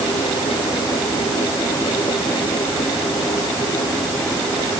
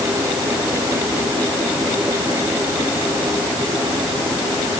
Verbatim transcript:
(no speech)